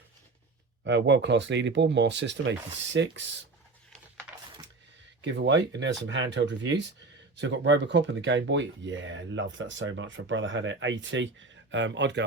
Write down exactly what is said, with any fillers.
Uh, world-class leaderboard, Mars System eighty-six. Giveaway, and there's some handheld reviews. So we've got Robocop and the Game Boy. Yeah, love that so much. My brother had it, eighty. Um, I'd go